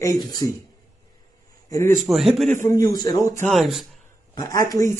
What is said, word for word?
agency, and it is prohibited from use at all times by athletes